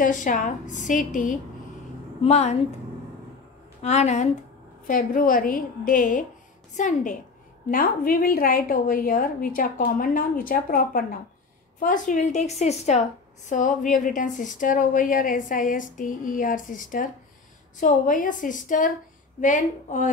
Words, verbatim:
Shah, city, month, Anand, February, day, Sunday. Now we will write over here which are common noun, which are proper noun. First we will take sister. So we have written sister over here, S I S T E R, sister. So over here sister, when uh,